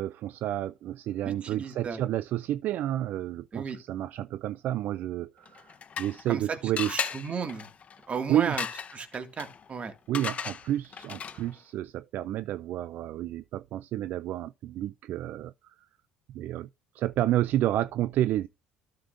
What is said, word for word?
Heu, font ça, c'est un peu une satire de Utilisable. la société, hein, heu, je pense que Oui. ça marche un peu comme ça. Moi, je j'essaye Comme de ça, tu trouver les touches tout le monde. Au moins, oui. tu touches quelqu'un. Ouais. Oui, en en plus en plus, heu, ça permet d'avoir, heu, oui, j'y ai pas pensé, mais d'avoir un public, heu, mais, heu, ça permet aussi de raconter les